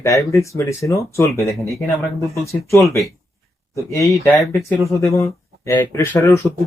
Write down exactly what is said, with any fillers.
Diabetics মেডিসিনও চলবে। দেখেন এখানে আমরা কিন্তু বলছি চলবে। তো এই ডায়াবেটিক্স এর ওষুধ এবং প্রেশারের ওষুধ